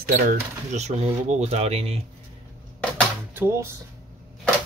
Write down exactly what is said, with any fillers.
that are just removable without any um, tools.